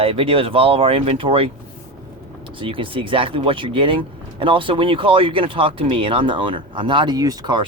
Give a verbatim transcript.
videos of all of our inventory, so you can see exactly what you're getting. And also, when you call, you're going to talk to me, and I'm the owner. I'm not a used car